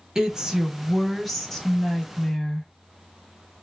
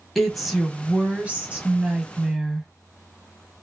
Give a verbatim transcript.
It's your worst nightmare.